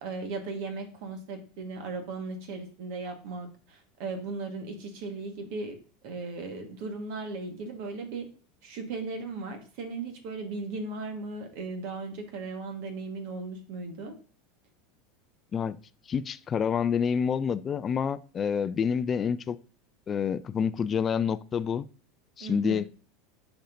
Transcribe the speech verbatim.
e, ya da yemek konseptini arabanın içerisinde yapmak, e, bunların iç içeliği gibi e, durumlarla ilgili böyle bir şüphelerim var. Senin hiç böyle bilgin var mı? E, daha önce karavan deneyimin olmuş muydu? Ya hiç karavan deneyimim olmadı ama e, benim de en çok e, kafamı kurcalayan nokta bu. Hı hı. Şimdi